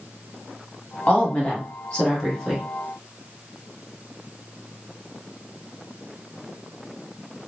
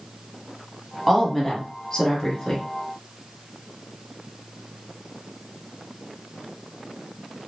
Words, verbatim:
"All of Madame," said I briefly.